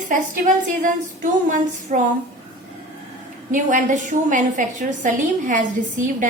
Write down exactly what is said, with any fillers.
Festival season's two months from new and the shoe manufacturer Salim has received